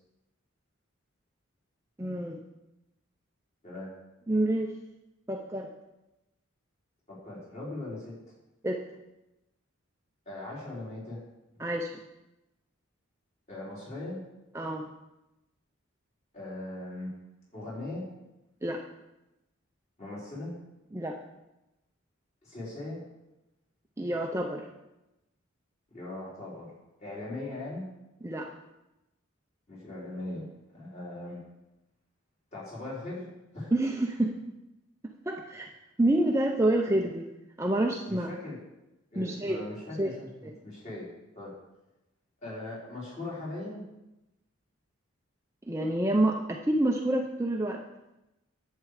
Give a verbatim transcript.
हम्म। ايه رايك؟ ماشي، فكرت. فكرتي راجل ولا ست؟ ست. آه عايشه ولا ميته؟ عايشة. آه مصريه؟ اه. آه مغنيه؟ لا. ممثله؟ لا. سياسيه؟ يعتبر. يعتبر. اعلاميه يعني؟ لا. مش اعلاميه. آه بتاعت صباح الخير؟ مين بتاعت صباح الخير دي؟ انا ما اعرفش مش اسمها. فاكر. آه مش هي مش مش فاكر هي اسمها. مش هي. مش هي. طيب. آه مشهوره حاليا؟ يعني هي م... اكيد مشهورة في طول الوقت.